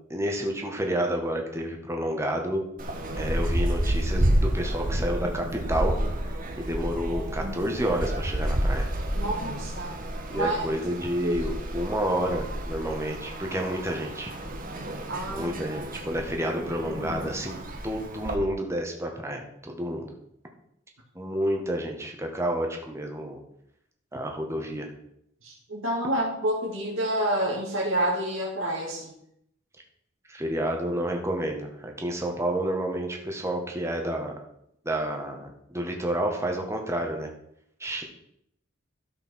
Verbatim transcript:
Nesse último feriado agora que teve prolongado, é, eu vi notícias do pessoal que saiu da capital e demorou quatorze horas para chegar na praia. Nossa. E é coisa de uma hora normalmente, porque é muita gente. Muita gente. Quando é feriado prolongado, assim, todo mundo desce pra praia. Todo mundo. Muita gente. Fica caótico mesmo a rodovia. Então não é boa pedida em feriado ir à praia, assim? Feriado não recomendo. Aqui em São Paulo, normalmente, o pessoal que é da, da, do litoral faz ao contrário, né?